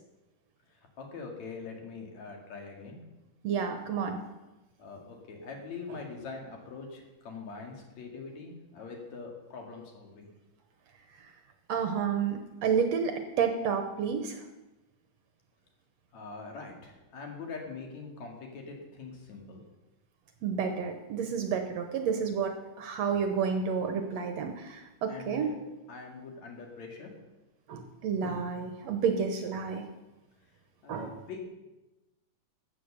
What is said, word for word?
Okay, okay, let me uh, try again. Yeah, come on. Uh, okay, I believe my design approach combines creativity uh, with uh, problem solving. Um, a little TED talk, please. Uh, right, I'm good at making complicated things simple. Better. This is better. Okay, this is what how you're going to reply them. And Okay, I am good under pressure. lie, a biggest lie. Uh, big